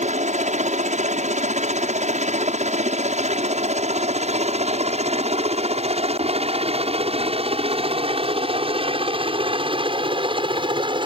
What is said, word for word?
(no speech)